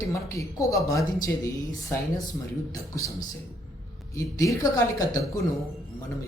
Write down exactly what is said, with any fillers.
మనకి ఎక్కువగా బాధించేది సైనస్ మరియు దగ్గు సమస్యలు. ఈ దీర్ఘకాలిక దగ్గును మనం